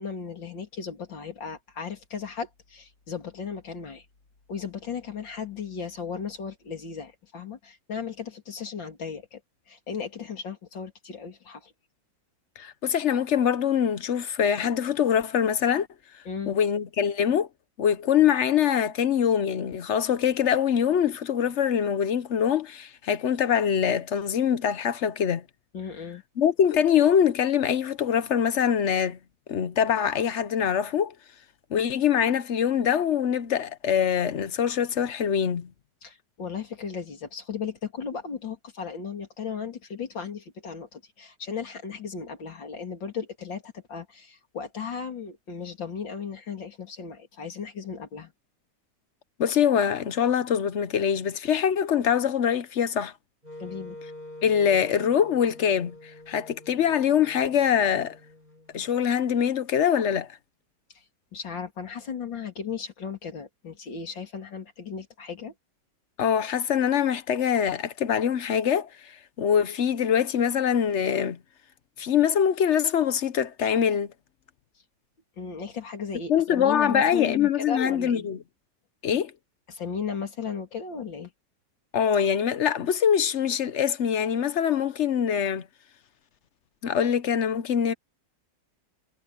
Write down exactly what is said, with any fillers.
من اللي هناك يظبطها، هيبقى عارف كذا حد يظبط لنا مكان معاه، ويظبط لنا كمان حد يصورنا صور لذيذة يعني، فاهمة؟ نعمل كده فوتو سيشن على الضيق كده، لأن أكيد احنا مش هنعرف نتصور كتير قوي في الحفلة. بصي احنا ممكن برضو نشوف حد فوتوغرافر مثلا امم. ونكلمه ويكون معانا تاني يوم. يعني خلاص هو كده كده اول يوم الفوتوغرافر اللي موجودين كلهم هيكون تبع التنظيم بتاع الحفلة وكده. امم. ممكن تاني يوم نكلم اي فوتوغرافر مثلا آه، تبع اي حد نعرفه ويجي معانا في اليوم ده ونبدأ آه، نتصور شوية صور حلوين. والله فكرة لذيذة، بس خدي بالك ده كله بقى متوقف على انهم يقتنعوا عندك في البيت وعندي في البيت على النقطة دي، عشان نلحق نحجز من قبلها، لان برضو الاوتيلات هتبقى وقتها م- مش ضامنين قوي ان احنا نلاقي في نفس الميعاد، فعايزين نحجز من قبلها. بصي هو ان شاء الله هتظبط ما تقلقيش، بس في حاجة كنت عاوزة اخد رأيك فيها. صح؟ قوليلي. ال- الروب والكاب هتكتبي عليهم حاجة شغل هاند ميد وكده ولا لا؟ مش عارفة، انا حاسة ان انا عاجبني شكلهم كده، انتي ايه شايفة ان احنا محتاجين نكتب حاجة؟ اه حاسة ان انا محتاجة اكتب عليهم حاجة. وفي دلوقتي مثلا آه، في مثلا ممكن رسمة بسيطة تتعمل م، نكتب حاجة زي ايه، تكون اسامينا طباعة بقى، يا مثلا اما مثلا وكده هاند ولا ايه؟ ميد. ايه؟ اسامينا مثلا وكده ولا ايه؟ اه يعني ما- لا بصي مش مش الاسم. يعني مثلا ممكن آه، اقول لك انا ممكن